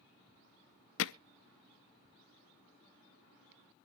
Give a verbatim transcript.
(no speech)